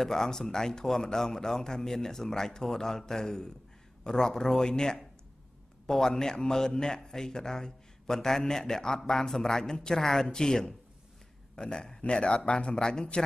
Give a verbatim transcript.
bà ông sầm đánh thua mà đong mà đong tham miên nè sầm rải thua đó từ rọp rồi nè pòn nè mơn nè ấy cái đây vận tay nè để ọt ban sầm rải những tràn chiềng nè để ọt ban sầm rải những